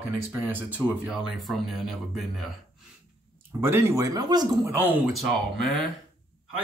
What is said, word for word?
can experience it too if y'all ain't from there, never been there. But anyway, man, what's going on with y'all, man?